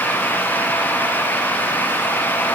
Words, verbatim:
(no speech)